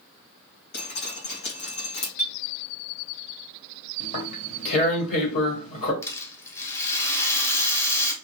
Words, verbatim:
Tearing paper across.